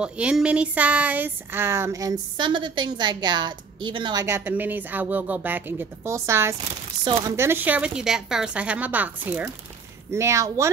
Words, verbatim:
in mini size, um, and some of the things I got, even though I got the minis, I will go back and get the full size. So I'm going to share with you that first. I have my box here. Now, one